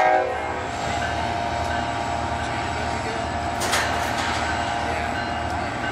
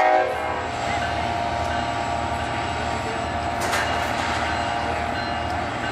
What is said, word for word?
(no speech)